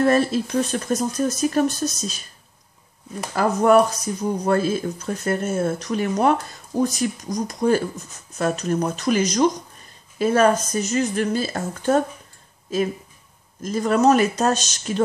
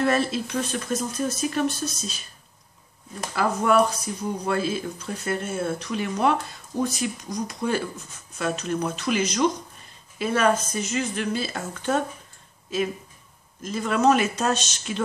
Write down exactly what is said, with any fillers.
Il peut se présenter aussi comme ceci. Donc, à voir si vous voyez, vous préférez euh, tous les mois ou si vous pouvez, enfin tous les mois, tous les jours. Et là, c'est juste de mai à octobre et les, vraiment les tâches qui doivent